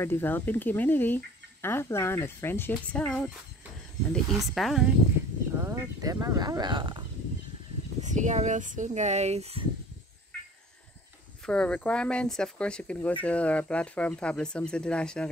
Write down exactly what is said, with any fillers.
Our developing community, Avalon at Friendship South on the east bank of Demerara. See you real soon, guys. For requirements, of course, you can go to our platform, Fabulous Homes International.